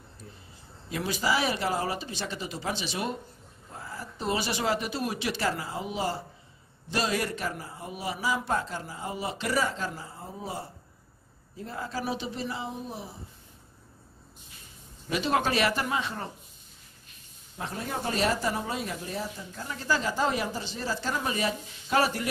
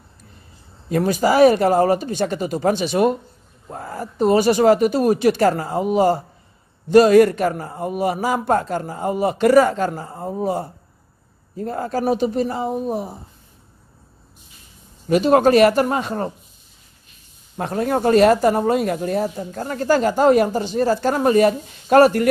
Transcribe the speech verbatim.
Ya mustahil kalau Allah itu bisa ketutupan sesuatu. Sesuatu itu wujud karena Allah. Zahir karena Allah. Nampak karena Allah. Gerak karena Allah. Juga akan nutupin Allah. Itu kok kelihatan makhluk. Makhluknya kok kelihatan. Allahnya nggak kelihatan. Karena kita nggak tahu yang tersirat. Karena melihat, kalau dilihat